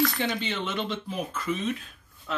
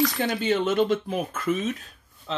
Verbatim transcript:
It's going to be a little bit more crude.